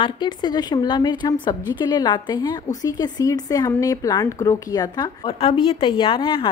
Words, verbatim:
market से जो शिमला मिर्च हम सब्जी के लिए लाते हैं उसी के सीड से हमने ये प्लांट ग्रो किया था और अब ये तैयार है